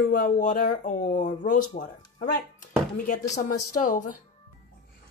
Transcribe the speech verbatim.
water or rose water. All right, let me get this on my stove.